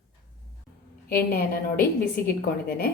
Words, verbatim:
ಎಣ್ಣೆಯನ್ನು ನೋಡಿ ಬಿಸಿಗಿಟ್ಕೊಂಡಿದ್ದೇನೆ.